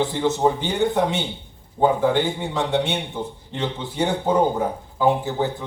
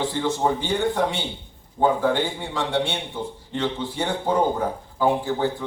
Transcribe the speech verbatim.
Si los volviereis a mí, guardaréis mis mandamientos y los pusiereis por obra, aunque vuestros